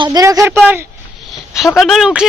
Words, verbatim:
ছাদে রাখার পর সকালবেলা উঠে